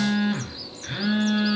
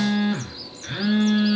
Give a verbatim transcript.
(no speech)